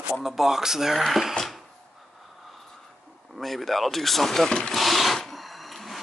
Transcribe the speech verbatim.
on the box there. Maybe that'll do something.